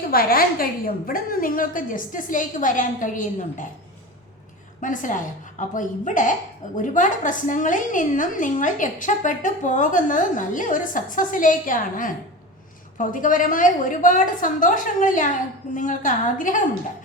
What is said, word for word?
വരാൻ കഴിയും. ഇവിടുന്ന് നിങ്ങൾക്ക് ജസ്റ്റിസിലേക്ക് വരാൻ കഴിയുന്നുണ്ട്. മനസ്സിലായോ? അപ്പോൾ ഇവിടെ ഒരുപാട് പ്രശ്നങ്ങളിൽ നിന്നും നിങ്ങൾ രക്ഷപ്പെട്ടു പോകുന്നത് നല്ല ഒരു സക്സസ്സിലേക്കാണ്. ഭൗതികപരമായ ഒരുപാട് സന്തോഷങ്ങളിൽ നിങ്ങൾക്ക് ആഗ്രഹമുണ്ട്.